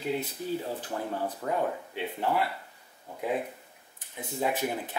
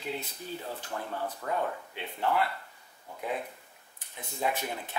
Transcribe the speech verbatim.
get a speed of twenty miles per hour. If not, okay, this is actually going to